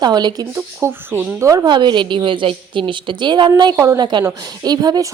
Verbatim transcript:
তাহলে কিন্তু খুব সুন্দরভাবে রেডি হয়ে যায় জিনিসটা। যে রান্নাই করো না কেন এইভাবে